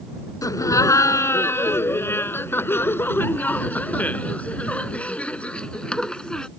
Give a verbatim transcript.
Oh no.